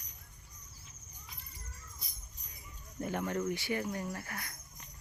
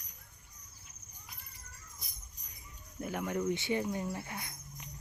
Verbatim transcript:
เดี๋ยวเรามาดูอีกเชือกหนึ่งนะคะ